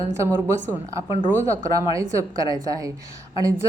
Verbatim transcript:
समोर बसून आपण रोज अकरा माळी जप करायचा आहे आणि